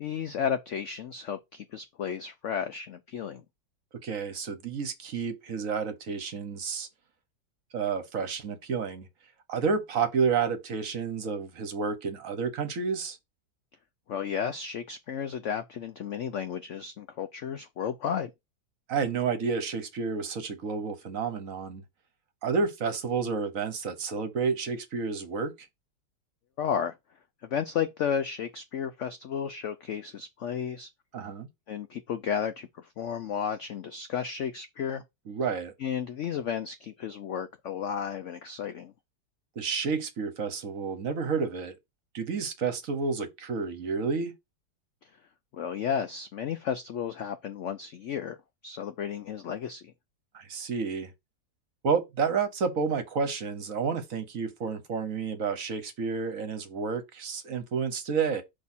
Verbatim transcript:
These adaptations help keep his plays fresh and appealing. Okay, so these keep his adaptations uh, fresh and appealing. Are there popular adaptations of his work in other countries? Well, yes, Shakespeare is adapted into many languages and cultures worldwide. I had no idea Shakespeare was such a global phenomenon. Are there festivals or events that celebrate Shakespeare's work? There are events like the Shakespeare Festival showcase his plays, Uh huh. and people gather to perform, watch, and discuss Shakespeare. Right. And these events keep his work alive and exciting. The Shakespeare Festival, never heard of it. Do these festivals occur yearly? Well, yes, many festivals happen once a year, celebrating his legacy. I see. Well, that wraps up all my questions. I want to thank you for informing me about Shakespeare and his work's influence today.